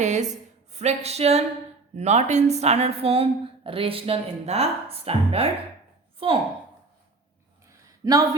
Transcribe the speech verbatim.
is fraction not in standard form, rational in the standard form. Now we